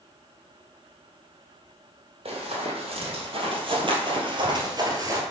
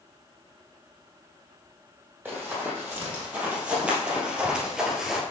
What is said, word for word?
(no speech)